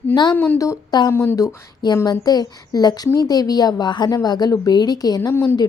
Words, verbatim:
ನಾ ಮುಂದು ತಾ ಮುಂದು ಎಂಬಂತೆ ಲಕ್ಷ್ಮೀದೇವಿಯ ವಾಹನವಾಗಲು ಬೇಡಿಕೆಯನ್ನು ಮುಂದಿಡುತ್ತಾರೆ.